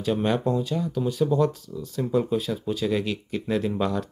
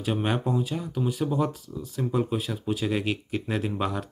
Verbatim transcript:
जब मैं पहुँचा तो मुझसे बहुत सिंपल क्वेश्चंस पूछे गए कि कितने दिन बाहर